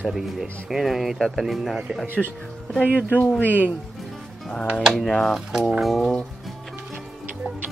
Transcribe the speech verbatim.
Sariles. Ngayon ang itatanim natin. Ay sus, what are you doing? Ay nako.